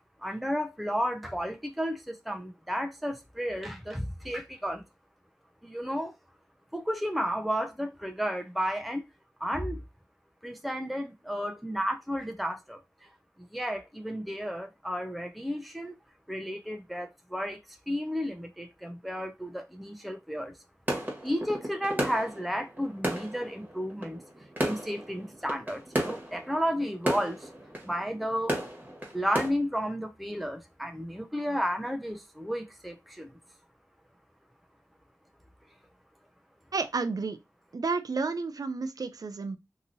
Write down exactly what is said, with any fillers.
Under a flawed political system that's a spread the safety concept. You know, Fukushima was the triggered by an unprecedented uh, natural disaster. Yet, even there, our radiation related deaths were extremely limited compared to the initial fears. Each accident has led to major improvements in safety standards. You know, technology evolves by the learning from the failures, and nuclear energy is so exceptions. I agree that learning from mistakes is important.